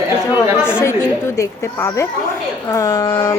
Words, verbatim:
অবশ্যই কিন্তু দেখতে পাবে।